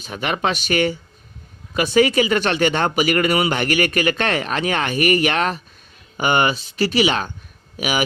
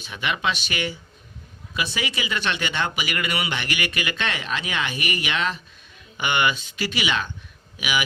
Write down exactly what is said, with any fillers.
हजार पाचशे. कसंही केलं तर चालते. दहा पलीकडे नेऊन भागिले केलं काय आणि आहे या स्थितीला